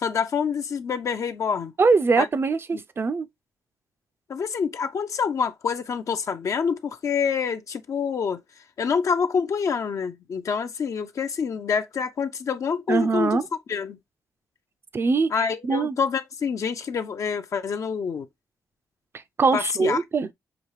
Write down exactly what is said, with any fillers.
Só dá falando desses bebê reborn. Pois é, eu também achei estranho. Eu falei assim, aconteceu alguma coisa que eu não tô sabendo, porque, tipo, eu não tava acompanhando, né? Então, assim, eu fiquei assim, deve ter acontecido alguma coisa que eu não tô Aham. sabendo. Sim, Aí eu não. tô vendo, assim, gente que levou, é, fazendo passeata. Consulta.